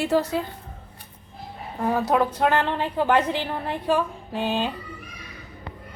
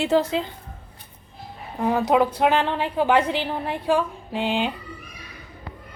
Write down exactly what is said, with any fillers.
લીધો છે, થોડોક ચણાનો નાખ્યો, બાજરીનો નાખ્યો ને